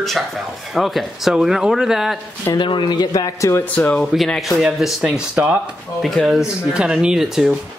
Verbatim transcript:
check valve. Okay, so we're gonna order that, and then we're gonna get back to it so we can actually have this thing stop, because you kind of need it to.